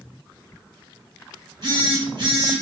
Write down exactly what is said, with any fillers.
(no speech)